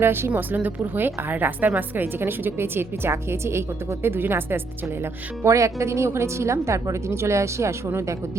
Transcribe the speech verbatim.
আসি মসলন্দপুর হয়ে, আর রাস্তার মাঝখানে যেখানে সুযোগ পেয়েছি একটু চা খেয়েছি, এই করতে করতে দুজনে আস্তে আস্তে চলে এলাম। পরে একটা দিনই ওখানে ছিলাম, তারপরে দিনই চলে আসি। আর শোনো দেখো